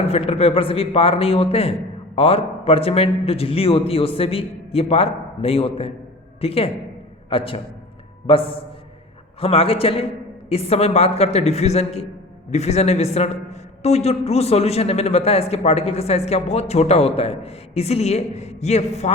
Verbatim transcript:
Filter paper से भी पार नहीं होते हैं और परचमेंट जो झिल्ली होती है उससे भी ये पार नहीं होते हैं। ठीक है, अच्छा बस हम आगे चलें। इस समय बात करते हैं डिफ्यूज़न की। डिफ्यूज़न है विसरण। तो जो ट्रू सॉल्यूशन है, मैंने बताया इसके पार्टिकल का साइज क्या बहुत छोटा होता है, इसीलिए ये